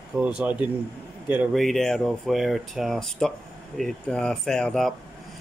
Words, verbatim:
because I didn't get a readout of where it uh, stopped. It uh, fouled up.